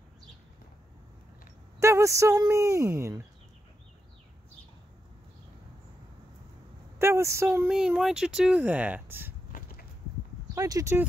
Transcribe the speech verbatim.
That was so mean. That was so mean. Why'd you do that? Why'd you do that?